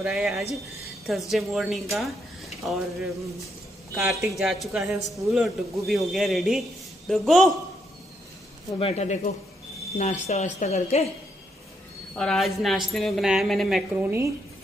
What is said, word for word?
हो रहा है आज थर्सडे मॉर्निंग का और कार्तिक जा चुका है स्कूल और डुग्गू भी हो गया रेडी। डुग्गू वो बैठा देखो नाश्ता वाश्ता करके। और आज नाश्ते में बनाया मैंने मैक्रोनी